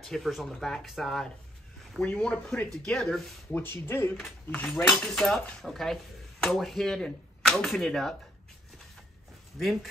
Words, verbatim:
tippers on the back side. When you want to put it together, what you do is you raise this up, okay? Go ahead and open it up. Then